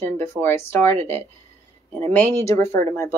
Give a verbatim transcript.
before I started it. And I may need to refer to my book